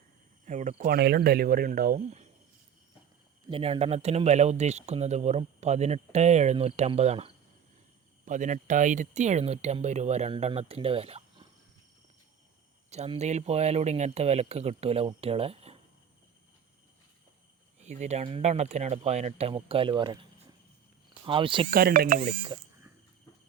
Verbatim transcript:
എവിടേക്ക് വേണമെങ്കിലും ഡെലിവറി ഉണ്ടാവും. ഇതിന് രണ്ടെണ്ണത്തിനും വില ഉദ്ദേശിക്കുന്നത് വെറും പതിനെട്ട് എഴുന്നൂറ്റമ്പതാണ്. പതിനെട്ടായിരത്തി എഴുന്നൂറ്റമ്പത് രൂപ രണ്ടെണ്ണത്തിൻ്റെ വില. ചന്തയിൽ പോയാലൂടെ ഇങ്ങനത്തെ വിലക്ക് കിട്ടൂല കുട്ടികളെ. ഇത് രണ്ടെണ്ണത്തിനാണ് പതിനെട്ട് മുക്കാൽ പറയുന്നത്. ആവശ്യക്കാരുണ്ടെങ്കിൽ വിളിക്കുക.